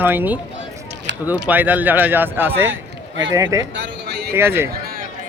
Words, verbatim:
হয়নি, শুধু পায়দাল যারা আসে হেঁটে হেঁটে, ঠিক আছে।